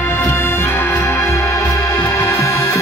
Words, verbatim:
(no speech)